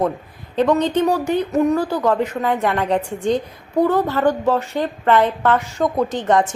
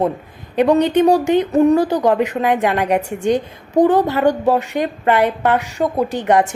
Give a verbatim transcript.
এবং ইতিমধ্যেই উন্নত গবেষণায় জানা গেছে যে পুরো ভারতবর্ষে প্রায় পাঁচশো কোটি গাছ